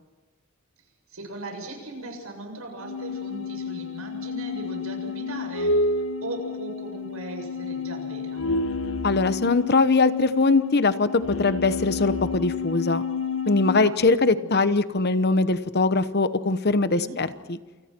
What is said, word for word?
Se con la ricerca inversa non trovo altre fonti sull'immagine, devo già dubitare o può comunque essere già vera? Allora, se non trovi altre fonti, la foto potrebbe essere solo poco diffusa. Quindi magari cerca dettagli come il nome del fotografo o conferme da esperti.